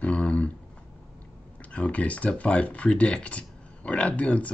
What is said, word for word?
Um, okay, step five, predict. We're not doing so